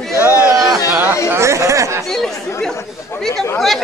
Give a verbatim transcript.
Или себе.